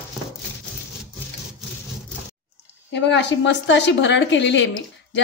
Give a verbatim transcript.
हे बघा अशी मस्त अशी भरड केलेली आहे मी.